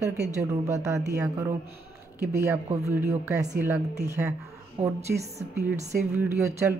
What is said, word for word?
करके ज़रूर बता दिया करो कि भाई आपको वीडियो कैसी लगती है और जिस स्पीड से वीडियो चल